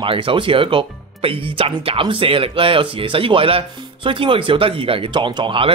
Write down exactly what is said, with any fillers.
埋其實好似有一個避震減射力咧，有時其實呢個位咧，所以天國逆士好得意㗎，撞撞下咧。